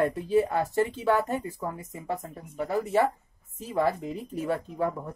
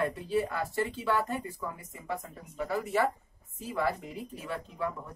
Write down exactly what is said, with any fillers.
तो ये आश्चर्य की बात है, तो इसको हमने सिंपल सेंटेंस बदल दिया, सी वाज वेरी क्लीवर, की वह बहुत